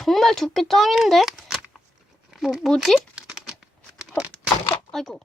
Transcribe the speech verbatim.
정말 두께 짱인데? 뭐, 뭐지? 어, 어, 아이고.